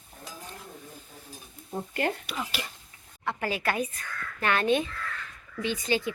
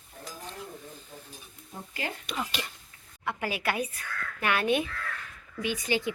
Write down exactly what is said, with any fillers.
okay okay അപ്പോഴേ guys ഞാൻ ബീച്ചിലേക്ക്